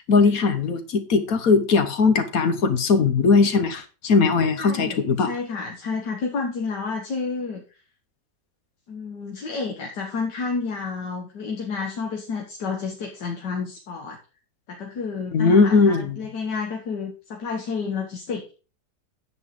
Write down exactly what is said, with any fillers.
บริหารโลจิสติกก็คือเกี่ยวข้องกับการขนส่งด้วยใช่ไหมคะใช่ไหมออยใช่เข้าใจถูกหรือเปล่าใช่ค่ะใช่ค่ะคือความจริงแล้วอ่ะชื่ออืมชื่อเอกอ่ะจะค่อนข้างยาวคือ International Business Logistics and Transport แต่ก็คืออืนั่นแหละค่ะถ้ามเรียกง่ายๆก็คือ Supply Chain Logistics